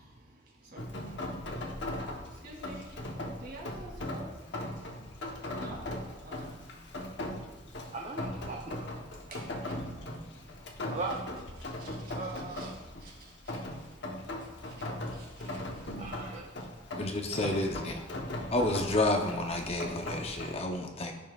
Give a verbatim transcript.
So. Excuse me, do you have those clothes? No. I'm not even talking. Hello? But you say this again. I was driving when I gave her that shit. I won't think.